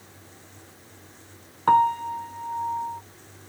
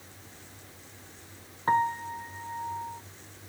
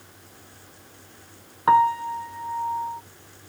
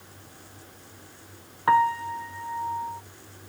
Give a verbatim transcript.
(no speech)